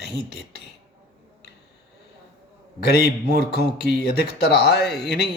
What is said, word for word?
नहीं देते। गरीब मूर्खों की अधिकतर आय इन्हीं